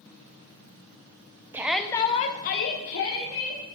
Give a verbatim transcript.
ten dollars? Are you kidding me?